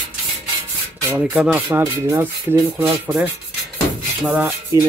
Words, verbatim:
এবং এখানে আপনার গ্রিন হাউস ক্লিন করার পরে আপনারা